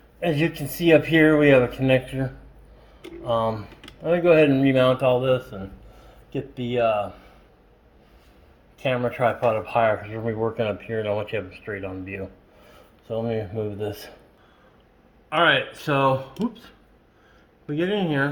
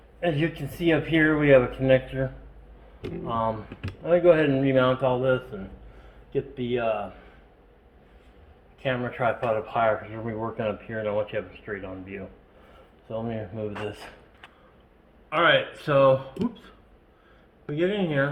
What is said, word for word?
As you can see up here, we have a connector. Um, I'm going to go ahead and remount all this and get the uh, camera tripod up higher because we're going to be working up here and I want you to have a straight on view. So let me move this. Alright, so, oops, we get in here.